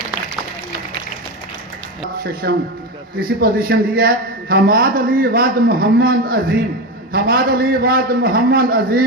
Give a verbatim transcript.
तीसरी पोजीशन दी है हमाद अली वाद मोहम्मद अजीम, हमाद अली वाद मोहम्मद अजीम।